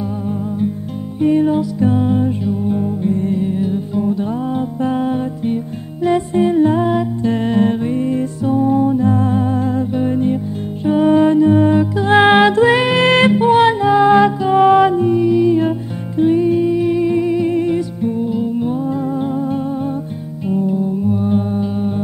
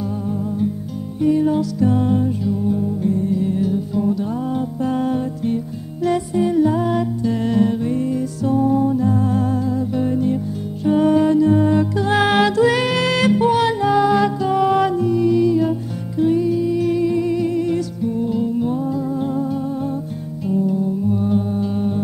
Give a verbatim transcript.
Et lorsqu'un jour il faudra partir, laisser la terre et son avenir, je ne craindrai point l'agonie. Christ pour moi, pour moi.